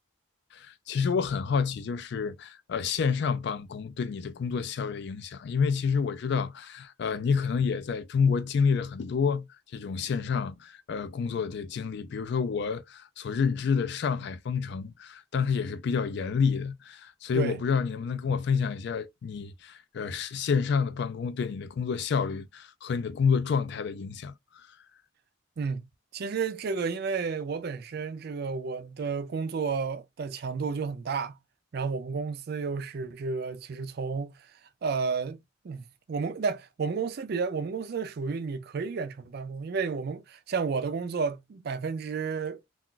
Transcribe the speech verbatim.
其实我很好奇，就是呃，线上办公对你的工作效率的影响，因为其实我知道，呃，你可能也在中国经历了很多这种线上呃工作的这个经历，比如说我所认知的上海封城，当时也是比较严厉的，所以我不对。知道你能不能跟我分享一下你呃是线上的办公对你的工作效率和你的工作状态的影响。嗯，其实这个，因为我本身这个我的工作的强度就很大，然后我们公司又是这个，其实从呃，嗯，我们那我们公司比较，我们公司属于你可以远程办公，因为我们像我的工作百分之